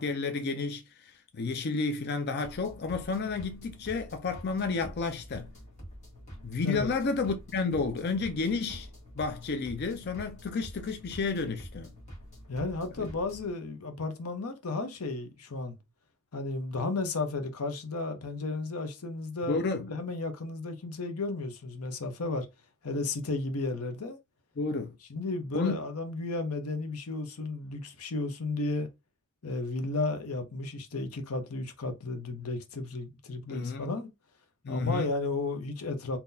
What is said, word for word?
yerleri geniş, yeşilliği falan daha çok ama sonradan gittikçe apartmanlar yaklaştı. Villalarda evet. da bu trend oldu. Önce geniş bahçeliydi, sonra tıkış tıkış bir şeye dönüştü. Yani hatta bazı apartmanlar daha şey şu an hani daha mesafeli, karşıda pencerenizi açtığınızda Doğru. hemen yakınızda kimseyi görmüyorsunuz. Mesafe var. Hele site gibi yerlerde. Doğru. Şimdi böyle Onu, adam güya medeni bir şey olsun, lüks bir şey olsun diye e, villa yapmış. İşte iki katlı, üç katlı, dubleks, triplex falan. Hı-hı. Ama yani o hiç etraf